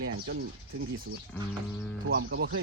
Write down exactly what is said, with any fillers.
แรงจนถึงที่สุดท่วมก็บ่เคย